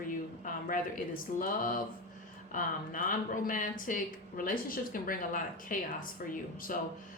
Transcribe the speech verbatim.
you. Um, rather it is love, um, non-romantic relationships can bring a lot of chaos for you. So